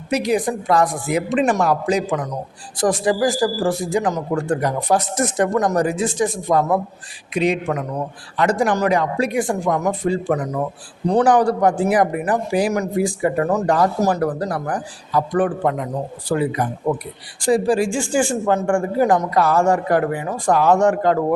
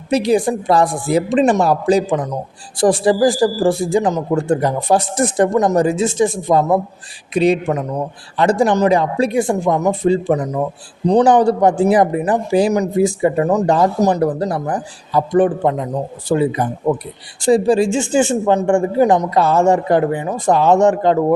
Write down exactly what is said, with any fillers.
Application process எப்படி நம்ம apply பண்ணணும். So step by step procedure நம்ம கொடுத்துருக்காங்க. ஃபஸ்ட்டு ஸ்டெப்பு நம்ம ரிஜிஸ்ட்ரேஷன் ஃபார்மை க்ரியேட் பண்ணணும். அடுத்து நம்மளுடைய அப்ளிகேஷன் ஃபார்மை ஃபில் பண்ணணும். மூணாவது பார்த்திங்க அப்படின்னா பேமெண்ட் ஃபீஸ் கட்டணும், டாக்குமெண்ட் வந்து நம்ம அப்லோட் பண்ணணும் சொல்லியிருக்காங்க. ஓகே, ஸோ இப்போ ரிஜிஸ்ட்ரேஷன் பண்ணுறதுக்கு நமக்கு ஆதார் கார்டு வேணும். So Aadhaar card